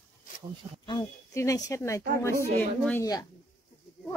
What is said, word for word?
ที่ในเช็ดในต้องมาเชียร์ไม่อะ